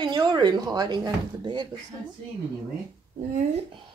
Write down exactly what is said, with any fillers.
In your room hiding under the bed or something. Can't see him anywhere. No.